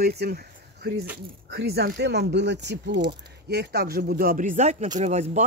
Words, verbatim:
Этим хриз... хризантемам было тепло. Я их также буду обрезать, накрывать банкой.